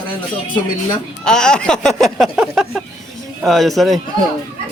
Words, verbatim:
Sumil na. Ah, ayos na eh.